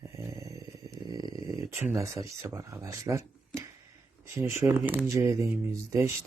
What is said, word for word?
Ee, tüm dersler kitap arkadaşlar. Şimdi şöyle bir incelediğimizde işte